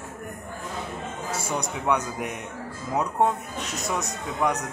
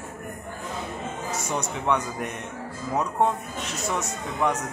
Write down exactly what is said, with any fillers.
sos pe bază de morcovi și sos pe bază